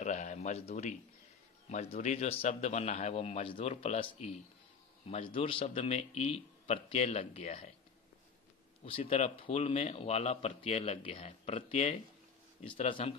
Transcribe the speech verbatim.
रहा है मजदूरी। मजदूरी जो शब्द बना है वो मजदूर प्लस ई, मजदूर शब्द में ई प्रत्यय लग गया है। उसी तरह फूल में वाला प्रत्यय लग गया है। प्रत्यय इस तरह से हम